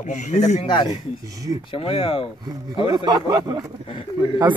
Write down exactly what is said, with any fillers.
Como você deve vingar. Chama eu.